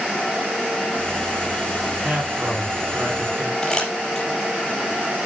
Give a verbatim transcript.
Afro laitettiin